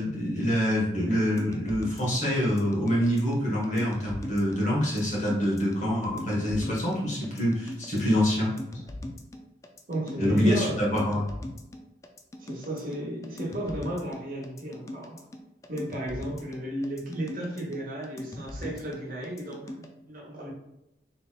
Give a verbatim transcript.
Le, le, le français euh, au même niveau que l'anglais en termes de, de langue, ça date de, de quand? Après les années soixante ou c'est plus, c'est plus ancien? Il y a l'obligation d'avoir un... C'est ça, c'est pas vraiment la réalité encore. Mais par exemple, l'État fédéral est censé être bilingue, donc